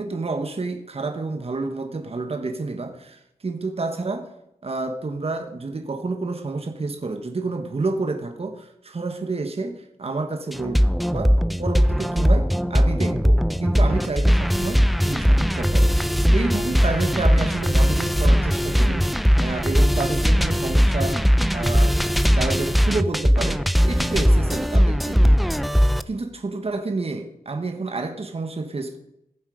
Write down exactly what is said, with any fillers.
তোমরা অবশ্যই খারাপ এবং ভালোর মধ্যে ভালোটা বেছে নিবা। কিন্তু তাছাড়া তোমরা যদি কখনো কোনো সমস্যা ফেস করো, যদি কোনো ভুলও করে থাকো, সরাসরি এসে আমার কাছে বলতে বা পরবর্তীতে কী হয় আমি দেখব। কিন্তু আমি চাইছি এইভাবে তাদেরকে আমরা এবং তাদের যে কোনো সমস্যা তারা যদি খুলে বলতে পারে একটু এসেছে তাদের। কিন্তু ছোটোটাকে নিয়ে আমি এখন আরেকটা সমস্যা ফেস